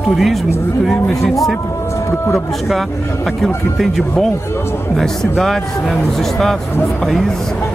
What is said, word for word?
Turismo, no turismo a gente sempre procura buscar aquilo que tem de bom nas cidades, né, nos estados, nos países.